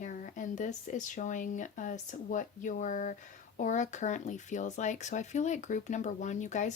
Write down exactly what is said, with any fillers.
here, and this is showing us what your aura currently feels like. So I feel like group number one, you guys